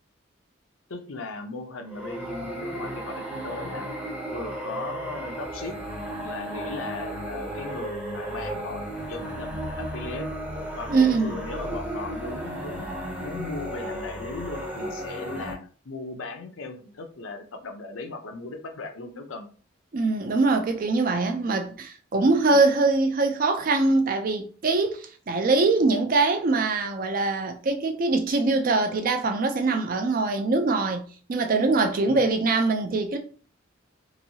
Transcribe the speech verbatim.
Tức là mô hình mà Review như nước ngoài gọi là thiên cơ ích á, vừa có dropship là nghĩa là, ờ, cái người mà bán họ dùng là một affiliate, còn cái Ừm. người nếu mà bọn họ muốn muốn muốn mua về làm đại lý luôn thì sẽ là mua bán theo hình thức là hợp đồng đại lý hoặc là mua đứt bán đoạn luôn nếu cần. Ừm, đúng rồi, kiểu, kiểu như vậy á, mà cũng hơi hơi hơi khó khăn tại vì cái đại lý, những cái mà, gọi là, cái cái cái distributor thì đa phần nó sẽ nằm ở ngoài nước ngoài, nhưng mà từ nước ngoài chuyển về Ừm. Việt Nam mình thì cái